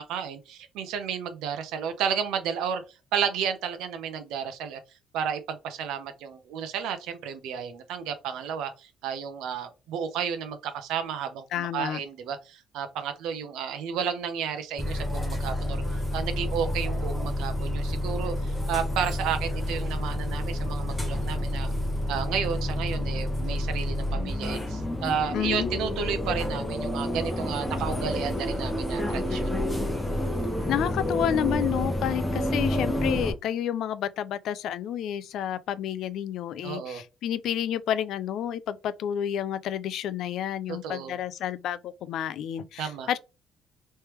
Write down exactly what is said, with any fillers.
Kakain, minsan may magdarasal or talagang madala or palagian talaga na may nagdarasal, eh, para ipagpasalamat yung una sa lahat siyempre yung biyayang natanggap, pangalawa, ah, yung, ah, buo kayo na magkakasama habang Tama. kumakain, 'di ba? Ah, pangatlo yung, ah, hi walang nangyari sa inyo sa buong maghapon or, ah, naging okey yung buong maghapon niyo. Siguro, ah, para sa akin ito yung namana namin sa mga magulang namin na, ah, ngayon sa ngayon, eh, may sarili ng pamilya, eh, ah, iyon Mhm. tinutuloy pa rin namin yung, ah, ganitong, ah, nakaugalian na rin namin na tradisyon. Nakakatuwa naman 'no, kahit kasi siyempre kayo yung mga bata-bata sa ano, eh, sa pamilya ninyo, eh, Oo. pinipili niyo pa ring ano, ipagpatuloy yang, ah, tradisyon na 'yan, yung Totoo. pagdarasal bago kumain Tama. at